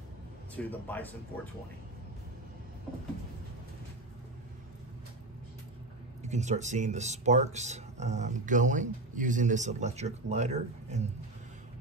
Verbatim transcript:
to the Bison four twenty. You can start seeing the sparks um, going using this electric lighter, and